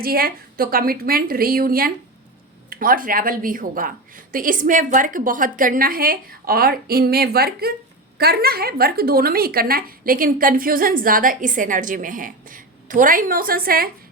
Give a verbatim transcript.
जी है तो commitment, reunion और ट्रैवल भी होगा। तो इसमें वर्क बहुत करना है और इनमें वर्क करना है, वर्क दोनों में ही करना है, लेकिन कन्फ्यूज़न ज़्यादा इस एनर्जी में है। थोड़ा इमोशंस है,